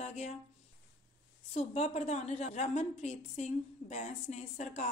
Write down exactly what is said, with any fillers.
ਕੀਤਾ ਗਿਆ। ਸੂਬਾ ਪ੍ਰਧਾਨ ਰਮਨਪ੍ਰੀਤ ਸਿੰਘ ਬੈਂਸ ਨੇ ਸਰਕਾਰ